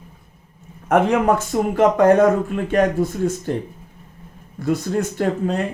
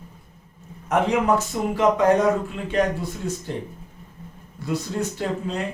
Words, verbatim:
अब ये मकसूम का पहला रुकन क्या है, दूसरी स्टेप। दूसरी स्टेप में